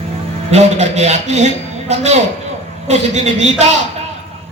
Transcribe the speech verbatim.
लौट करके आती है। हम लोग कुछ दिन बीता,